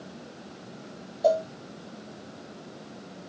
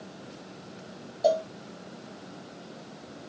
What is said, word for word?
(no speech)